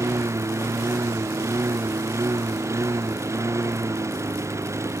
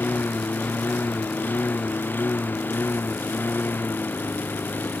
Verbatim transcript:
(no speech)